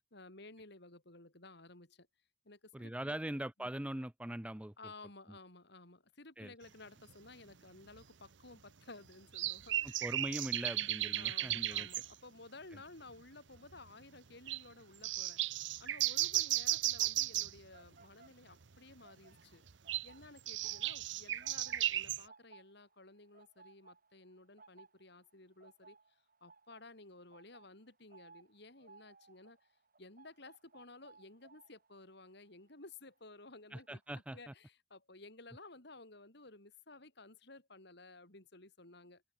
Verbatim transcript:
அ மேல்நிலை வகுப்புகளுக்கு தான் ஆரம்பிச்சேன். எனக்கு சிறு புரியுது. அதாவது இந்த பிள்ளைகளுக்கு பதினொன்னு, பன்னெண்டாம் வகுப்பு ஆமா, பொறுத்து. ஆமா, ஆமா. சிறு சரி. பிள்ளைகளுக்கு நடத்த சொன்னா, எனக்கு அந்த அளவுக்கு பக்குவம் பத்தாதுன்னு சொல்லுவோம். பொறுமையும் இல்ல அப்டிங்கிறீங்க ஆமா, அந்த ஆமா. இதுக்கு. அப்போ முதல் சரி. நாள் நான் உள்ள போம்போது ஆயிரம் கேள்விகளோட உள்ள போறேன். ஆனா ஒரு மணி நேரத்துல வந்து என்னுடைய மனநிலை அப்படியே மாறிருச்சு. என்னான்னு கேட்டீங்கன்னா, எல்லாருமே என்ன பார்க்குற எல்லா குழந்தைங்களும் சரி, மத்த என்னுடன் பணிபுரிய ஆசிரியர்களும் சரி, "அப்பாடா! நீங்க ஒரு வழியா வந்துட்டீங்க" அப்படின்னு. ஏன் என்ன ஆச்சுங்கன்னா, எந்த கிளாஸ்க்கு போனாலும், "எங்க மிஸ் எப்போ வருவாங்க? எங்க மிஸ் எப்போ வருவாங்கன்னு" தான் கேட்குறாங்க. அப்போ எங்களலாம் வந்து அவங்க வந்து ஒரு மிஸ்ஸாவே கன்சிடர் பண்ணல அப்படின்னு சொல்லி சொன்னாங்க.